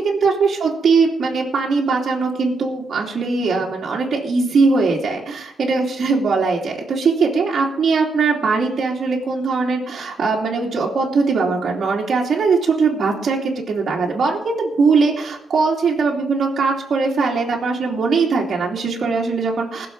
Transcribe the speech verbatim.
কিন্তু আসলে সত্যি মানে পানি বাঁচানো কিন্তু আসলেই আ মানে অনেকটা ইজি হয়ে যায়। এটা আসলে বলাই যায়। তো সেক্ষেত্রে আপনি আপনার বাড়িতে আসলে কোন ধরনের আ মানে জ পদ্ধতি ব্যবহার করেন? বা অনেকে আছে না যে ছোট বাচ্চার ক্ষেত্রে কিন্তু দেখা যায় বা অনেকে কিন্তু ভুলে কল ছেড়ে দেওয়ার বিভিন্ন কাজ করে ফেলে। তারপর আসলে মনেই থাকে না। বিশেষ করে আসলে যখন